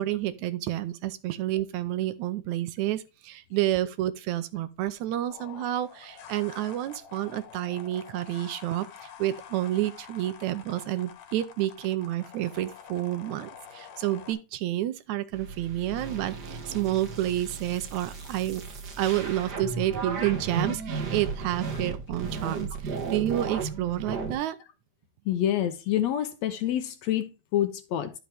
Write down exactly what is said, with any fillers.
During hidden gems, especially family owned places, the food feels more personal somehow. And I once found a tiny curry shop with only three tables, and it became my favorite for months. So big chains are convenient, but small places, or I I would love to say hidden gems, it have their own charms. Do you explore like that? Yes, you know, especially street food spots.